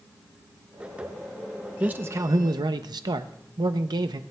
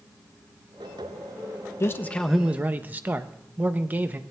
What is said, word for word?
Just as Calhoun was ready to start, Morgan gave him